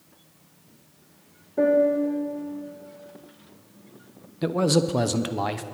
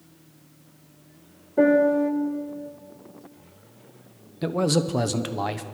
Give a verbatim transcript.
It was a pleasant life.